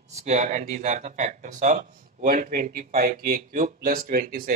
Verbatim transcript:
square, and these are the factors of one hundred twenty-five k cube plus twenty-seven